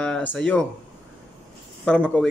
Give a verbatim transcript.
uh, sa iyo para makauwi